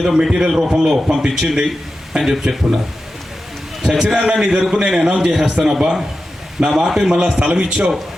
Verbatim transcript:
ఏదో మెటీరియల్ రూపంలో పంపించింది అని చెప్పి చెప్పున్నారు. సత్యనారాయణ నీ తరపు నేను అనౌన్స్ చేసేస్తానబ్బా, నా మాట మళ్ళీ స్థలం ఇచ్చావు